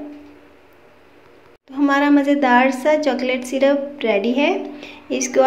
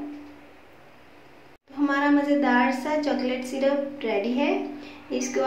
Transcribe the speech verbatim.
तो हमारा मज़ेदार सा चॉकलेट सिरप रेडी है। इसको